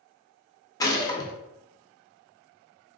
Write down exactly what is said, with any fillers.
(no speech)